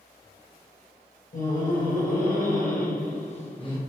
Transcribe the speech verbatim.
Mm-hmm.